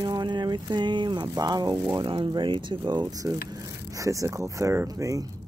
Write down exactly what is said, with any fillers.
on and everything. My bottle of water. I'm ready to go to physical therapy.